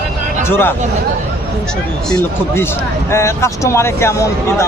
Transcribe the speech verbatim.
জোড়া তিন লক্ষ বিশ। কাস্টমারে কেমন কি দাম